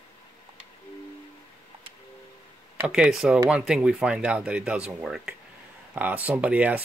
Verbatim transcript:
Okay, so one thing we find out that it doesn't work. Uh, somebody asked